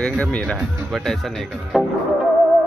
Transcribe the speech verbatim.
मेरा है बट ऐसा नहीं करना।